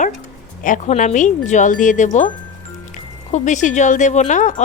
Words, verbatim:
এখন আমি জল দিয়ে দেব। খুব বেশি জল দেব না।